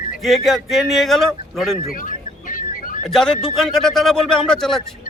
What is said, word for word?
কে কে নিয়ে গেল? নরেন্দ্র মোদী। যাদের দোকান কাটা তারা বলবে আমরা চালাচ্ছি।